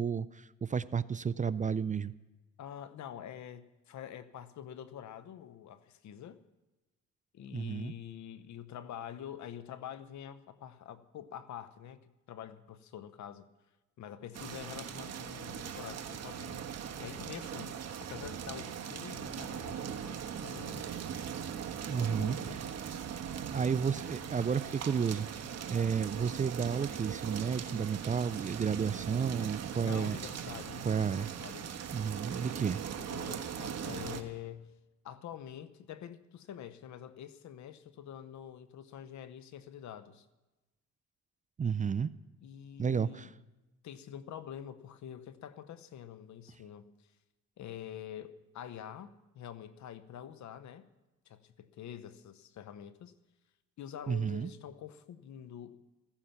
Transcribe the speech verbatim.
ou, ou faz parte do seu trabalho mesmo? Ah, não, é, fa- é parte do meu doutorado, a pesquisa. Uhum. E, e o trabalho, aí o trabalho vem a, a, par- a, a parte, né? Que é o trabalho do professor, no caso. Mas a pesquisa é relacionada com, com o doutorado especialmente. E aí vem assim, apesar de dar o estudo, eu dou muito estudo. Uhum. Aí você, agora eu fiquei curioso. É, você dá aula que ensino médio, fundamental, graduação, qual Na é, universidade, qual é a na área? universidade. Uhum. De quê? É, atualmente, depende do semestre, né? Mas esse semestre eu estou dando Introdução à Engenharia e Ciência de Dados. Uhum. Legal. E tem sido um problema, porque o que é que está acontecendo no ensino? É, a I A realmente está aí para usar, né? ChatGPTs, essas ferramentas. E os alunos eles Uhum. estão confundindo